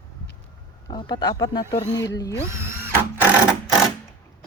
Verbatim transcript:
Apat-apat na tornilyo.